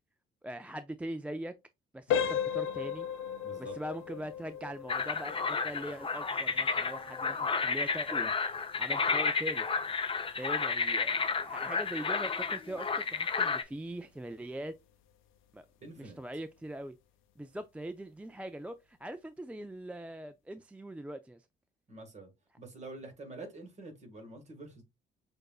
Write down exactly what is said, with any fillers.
حد تاني زيك بس اختار فطار تاني. بس بالظبط. بقى ممكن بقى ترجع الموضوع بقى الفترة اللي هي الأكبر، مثلا هو حد مثلا في كلية تانية عمل شغل تاني، فاهم يعني؟ حاجة زي دي لما تفكر فيها أكتر تحس إن في احتماليات مش infinite. طبيعية كتير قوي. بالظبط، هي دي دي الحاجة اللي هو عارف أنت زي ال إم سي يو دلوقتي مثلا. مثلا بس لو الاحتمالات انفينيت يبقى المالتي فيرس